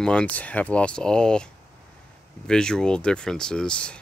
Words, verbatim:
months have lost all visual differences.